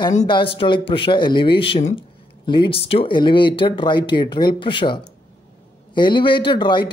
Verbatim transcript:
end diastolic pressure elevation leads to elevated right atrial pressure. Elevated right